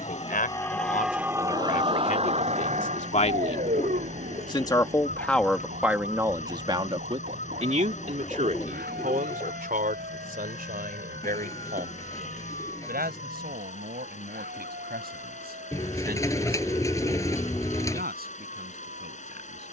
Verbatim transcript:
The act and object that are apprehended in things is vitally important, since our whole power of acquiring knowledge is bound up with it. In youth and maturity, poems are charged with sunshine and varied calmness. But as the soul more and more takes precedence, and dusk becomes the poet's atmosphere.